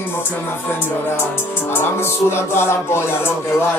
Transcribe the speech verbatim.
Que me han ignorado. Ahora me suda toda la polla lo que vaya.